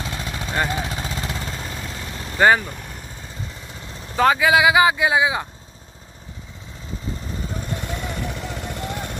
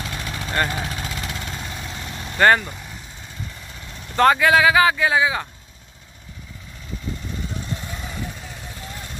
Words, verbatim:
रहने दो तो आगे लगेगा, आगे लगेगा।